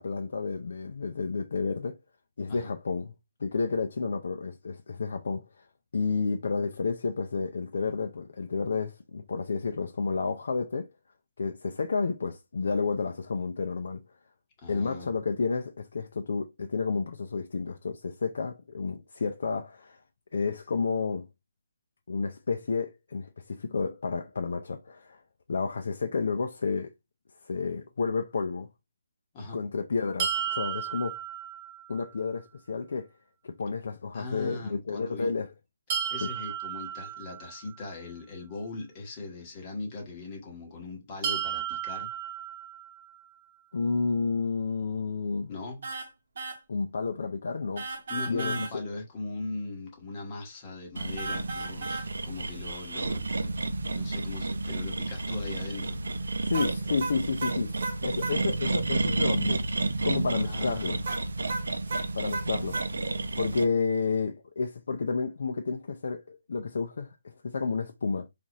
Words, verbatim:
planta de, de, de, de- de té verde y es de Ajá. Japón. Que creía que era chino, no, pero es, es, es de Japón. Y, pero a diferencia pues del té verde, pues el té verde es, por así decirlo, es como la hoja de té que se seca y pues ya luego te la haces como un té normal. El matcha Ah, lo que tienes es que esto tú, eh, tiene como un proceso distinto. Esto se seca, un- cierta, es como una especie en específico de- para, para matcha. La hoja se seca y luego se, se vuelve polvo con- ajá. entre piedras. O sea, es como una piedra especial que, que pones las hojas de, de Ah, té cuando verde. y vi. le- Ese es Sí, el- como el ta- la tacita, el, el bowl ese de cerámica que viene como con un palo para picar, Mm, ¿no? un palo para picar, no. No, no es Tiene, un o sea, palo, es como un, como una masa de madera que vos, como que lo, lo, no sé cómo, se- pero lo picás todo ahí adentro. sí, sí, sí, sí, sí, sí. Eso, eso, eso, eso es el bambú. Es como para mezclarlo, Ah, para mezclarlo. Porque es porque también como que tienes que hacer, lo que se busca es que sea como una espuma.